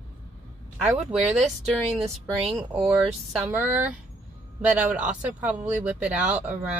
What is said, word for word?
I would wear this during the spring or summer, but I would also probably whip it out around